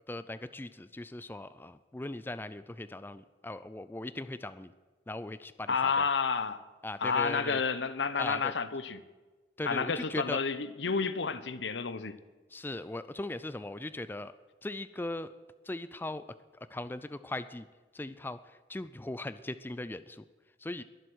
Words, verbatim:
的那个句子，就是说，呃，无论你在哪里，我都可以找到你。啊，我我一定会找你，然后我会把你杀掉。啊啊，对对对，那个那那那那那三部曲，对对，那个是真的又一部很经典的东西。是我重点是什么？我就觉得这一个这一套 accountant 这个会计这一套就有很接近的元素，所以